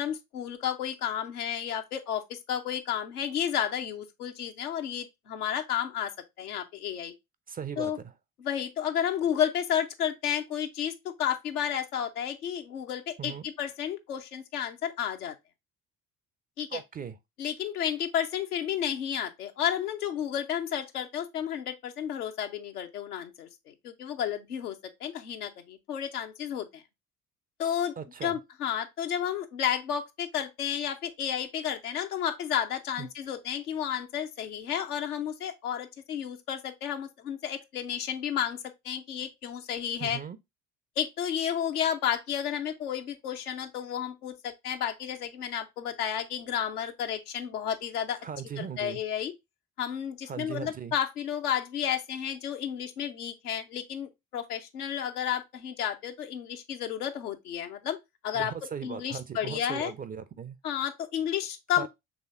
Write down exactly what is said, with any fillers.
हम स्कूल का कोई काम है या फिर ऑफ़िस का कोई काम है, ये ज़्यादा यूज़फुल चीज़ है और ये हमारा काम आ सकता है यहाँ पे एआई। सही बात तो है। वही, तो अगर हम गूगल पे सर्च करते हैं कोई चीज़ तो काफ़ी बार ऐसा होता है कि गूगल पे हुँ, हुँ। एटी परसेंट क्वेश्चन्स के आंसर आ जाते हैं, ठीक है? ओके, लेकिन ट्वेंटी परसेंट फिर भी नहीं आते और हम ना जो गूगल पे हम सर्च करते हैं, उसपे हम हंड्रेड परसेंट भरोसा भी नहीं करते उन आंसर्स पे, क्योंकि वो गलत भी हो सकते हैं कहीं न कहीं, थोड़े चांसेस होते हैं। तो अच्छा। जब हाँ, तो जब हम ब्लैक बॉक्स पे करते हैं या फिर एआई पे करते हैं ना, तो वहाँ पे ज़्यादा हुँ, चांसेस होते हैं कि वो आंसर सही है और हम उसे और अच्छे से यूज़ कर सकते हैं। हम उस उनसे एक्सप्लेनेशन भी माँग सकते हैं कि ये क्यों सही हुँ, है। हुँ। एक तो ये हो गया, बाकी अगर हमें कोई भी क्वेश्चन हो तो वो हम पूछ सकते हैं। बाकी जैसे कि मैंने आपको बताया कि ग्रामर करेक्शन बहुत ही ज़्यादा हाँ अच्छी जी, हाँ करता है जी। एआई। हम हाँ जिसमें जी, हाँ मतलब जी। काफ़ी लोग आज भी ऐसे हैं जो इंग्लिश में वीक हैं, लेकिन प्रोफेशनल अगर आप कहीं जाते हो तो इंग्लिश की ज़रूरत होती है। मतलब अगर बहुत आपको सही बात। हाँ इंग्लिश जी, बहुत बढ़िया सही है, बात बोली आपने। हाँ, तो इंग्लिश का हाँ,